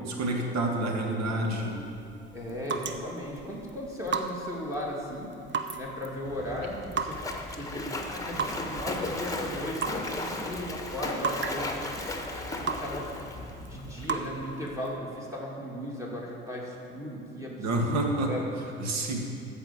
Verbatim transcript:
desconectado da realidade. É, exatamente. Quando, quando você olha no celular assim, né, para ver o horário, você fica de dia, né, no intervalo que eu fiz estava com luz, agora já está escuro, que absurdo. Sim.